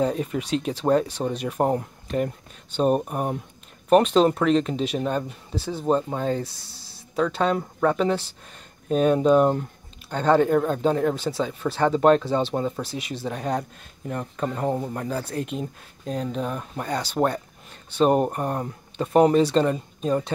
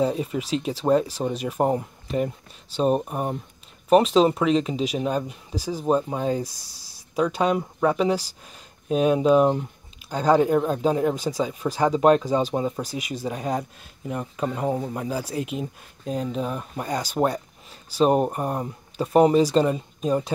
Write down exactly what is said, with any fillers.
Uh, if your seat gets wet, so does your foam. Okay, so um, foam's still in pretty good condition. I've this is what my third time wrapping this, and um, I've had it. Ever, I've done it ever since I first had the bike, because that was one of the first issues that I had. You know, coming home with my nuts aching and uh, my ass wet. So um, the foam is gonna, you know,